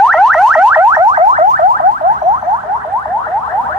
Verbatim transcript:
(no speech)